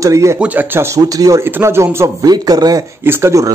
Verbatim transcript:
रही है, कुछ अच्छा सोच रही है और इतना जो हम सब वेट कर रहे हैं इसका जो